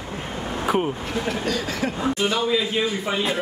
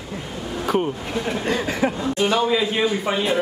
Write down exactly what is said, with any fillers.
Cool. So now we are here, we finally arrived.